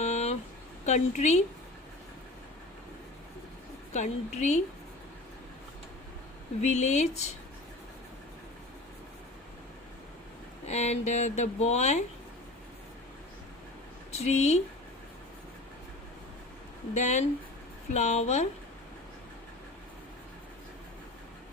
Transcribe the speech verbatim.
country country village and uh, the boy, tree, then flower,